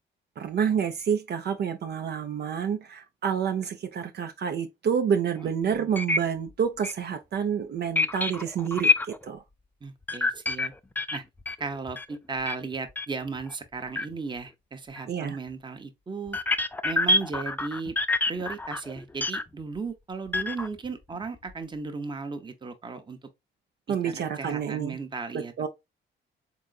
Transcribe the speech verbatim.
Pernah nggak sih Kakak punya pengalaman, alam sekitar Kakak itu bener-bener membantu kesehatan mental diri sendiri gitu? Oke siap. Nah, kalau kita lihat zaman sekarang ini ya, kesehatan Iya, mental itu memang jadi prioritas ya. Jadi dulu kalau dulu mungkin orang akan cenderung malu gitu loh kalau untuk bicara membicarakannya kesehatan ini, mental ya. betul.